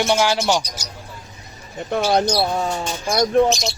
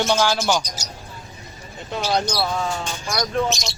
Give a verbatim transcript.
Mga ano mo? Ito ano, uh, Power Blue Apat